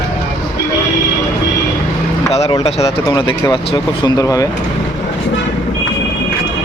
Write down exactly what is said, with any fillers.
দাদা রোলটা সাজাচ্ছে, তোমরা দেখতে পাচ্ছ খুব সুন্দরভাবে।